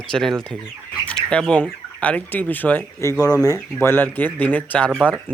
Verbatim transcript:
Channel থেকে। এবং আরেকটি বিষয়, এই গরমে ব্রয়লারকে দিনে চারবার